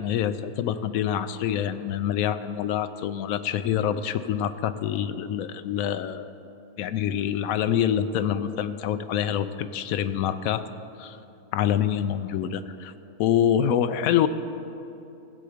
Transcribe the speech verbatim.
هي تعتبر مدينة عصرية يعني مليانة مولات ومولات شهيرة، بتشوف الماركات ال ال يعني العالمية اللي انت مثلا متعود عليها لو تحب تشتري من ماركات عالمية موجودة. وهو حلو